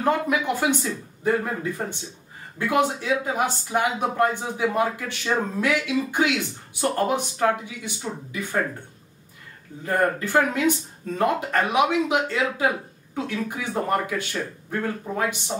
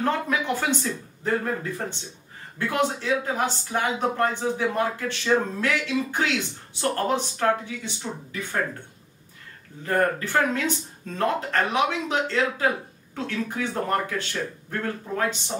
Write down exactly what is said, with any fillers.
not make offensive, they will make defensive. Because Airtel has slashed the prices, their market share may increase. So our strategy is to defend. Uh, defend means not allowing the Airtel to increase the market share. We will provide some